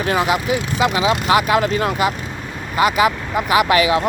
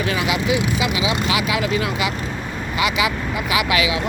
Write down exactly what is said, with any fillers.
พี่น้องครับคือซ้ำกันครับขากลับแล้วพี่น้องครับขากลับกับขาไปก็